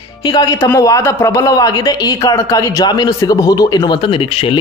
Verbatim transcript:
ಹೀಗಾಗಿ ತಮ್ಮ ವಾದ ಪ್ರಬಲವಾಗಿದೆ, ಈ ಕಾರಣಕ್ಕಾಗಿ ಜಾಮೀನು ಸಿಗಬಹುದು ಎನ್ನುವಂತ ನಿರೀಕ್ಷೆಯಲ್ಲಿ